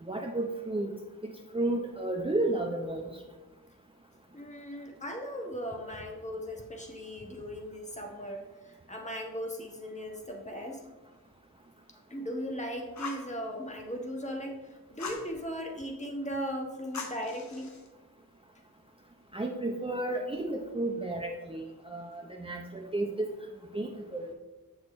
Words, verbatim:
What about fruits? Which fruit uh, do you love the most? Mm, I love uh, mangoes, especially during the summer. A mango season is the best. Do you like this uh, mango juice or like do you prefer eating the fruit directly? I prefer eating the fruit directly. Uh, the natural taste is unbeatable.